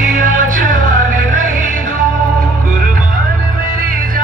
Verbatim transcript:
(no speech)